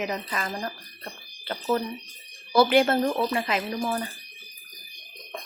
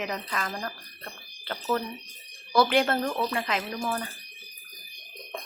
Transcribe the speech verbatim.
ดอนคามันเนาะกับกับก้นอบได้บ้างดูอบนะไข่บ้างดูมอนะ